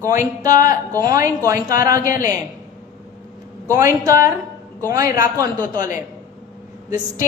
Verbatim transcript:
गोंयका गोंय गोंयकारा गेले गोंयकार Goa राखोन दोतोले. The state